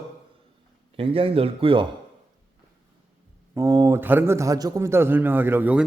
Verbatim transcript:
굉장히 넓고요. 어, 다른 건 다 조금 이따 설명하기로 하고,